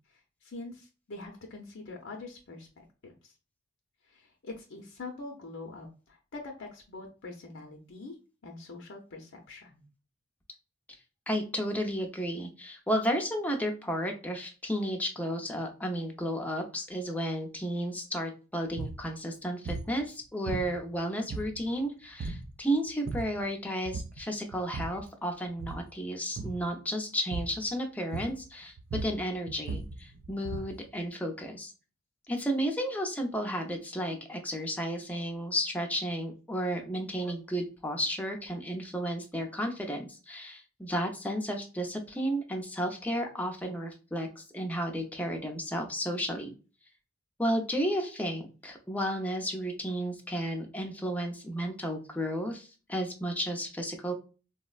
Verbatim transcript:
since they have to consider others' perspectives. It's a subtle glow up that affects both personality and social perception. I totally agree. Well, there's another part of teenage glows up, I mean, glow ups is when teens start building a consistent fitness or wellness routine. Teens who prioritize physical health often notice not just changes in appearance, but in energy, mood, and focus. It's amazing how simple habits like exercising, stretching, or maintaining good posture can influence their confidence. That sense of discipline and self care often reflects in how they carry themselves socially. Well, do you think wellness routines can influence mental growth as much as physical?